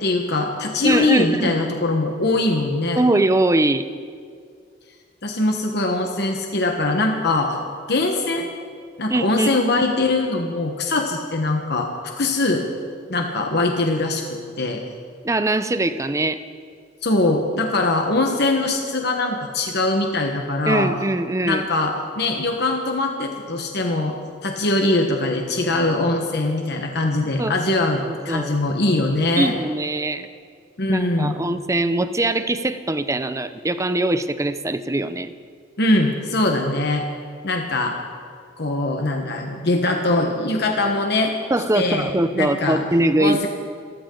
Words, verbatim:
ていうか、立ち寄り湯みたいなところも多いもんね。多い多い。私もすごい温泉好きだから、なんか、源泉なんか温泉湧いてるのも、草津ってなんか、複数、なんか湧いてるらしくって。あ、何種類かね。そう。だから、温泉の質がなんか違うみたいだかうんら、うんうなんん。かね、旅館泊まってたとしても、立ち寄り湯とかで違う温泉みたいな感じでそう味わそうそうう感じもそいいよう。いいよね。ね。うなんか温ん。泉持ち歩きセットみたいなの旅館で用意してくれてたりするよね。うん、そうだね。なんか、こう、なんだ、下駄と浴衣もね、そう着そうそうそうて、なんそう、そう、手か、ぬぐ温泉い。